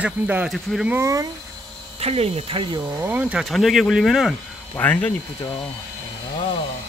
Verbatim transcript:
제품다. 제품 이름은 탈리온이에요. 탈리온. 자, 저녁에 굴리면은 완전 이쁘죠. 아.